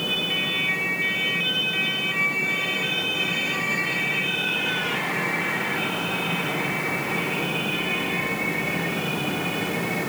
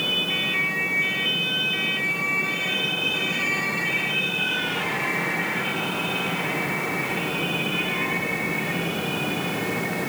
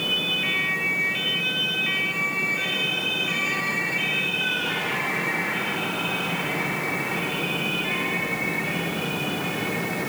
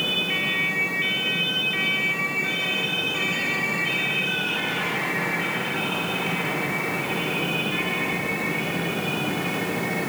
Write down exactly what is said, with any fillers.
(no speech)